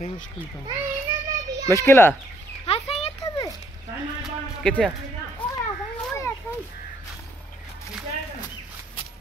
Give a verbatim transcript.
मुश्किल तो मुश्किल आ हां सही है किथे